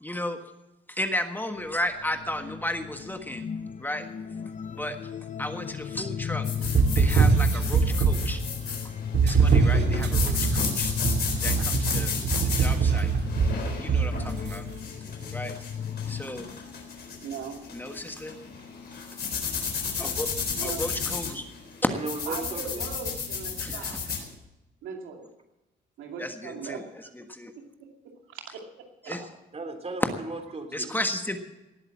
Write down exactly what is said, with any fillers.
you know, in that moment, right, I thought nobody was looking, right? But I went to the food truck. They have like a roach coach. It's funny, right? They have a roach coach that comes to the job site. You know what I'm talking about, right? So, no, no, sister. A, ro- a roach coach. That's good too. That's good too. It's questions to.